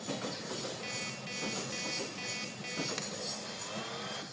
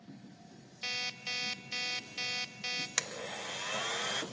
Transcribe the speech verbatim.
(no speech)